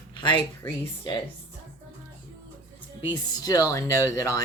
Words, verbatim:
High Priestess. Be still and know that I